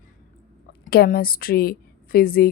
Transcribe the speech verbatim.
chemistry, physics